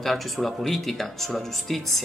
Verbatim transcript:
Sulla politica, sulla giustizia.